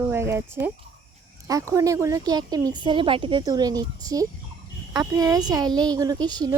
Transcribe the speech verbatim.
হয়ে গেছে। এখন এগুলোকে একটা মিক্সারের বাটিতে তুলে নিচ্ছি। আপনারা চাইলে এগুলোকে শিল